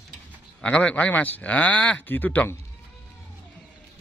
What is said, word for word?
Angkat lagi Mas. Ah, gitu dong.